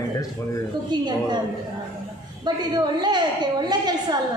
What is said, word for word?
Cooking ಅಂತ ಅಂದ್ಬಿಟ್ಟು. But ಇದು ಒಳ್ಳೆ ಒಳ್ಳೆ ಕೆಲಸ ಅಲ್ಲ.